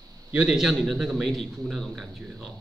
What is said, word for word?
有点像你的那个媒体库那种感觉哈。